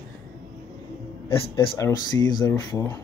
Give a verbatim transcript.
S S R C zero four